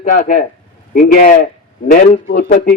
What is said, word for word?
இங்கே நெல் உற்பத்தி